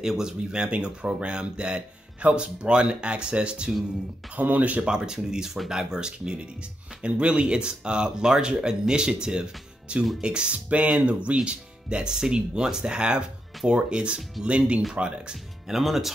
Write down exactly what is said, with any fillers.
It was revamping a program that helps broaden access to homeownership opportunities for diverse communities. And really, it's a larger initiative to expand the reach that Citi wants to have for its lending products. And I'm gonna talk